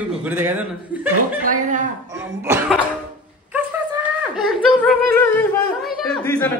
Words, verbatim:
कुकुर देखाइदेऊ न हो लागेन कस्तो छ एकदम रमाइलो छ दुई जना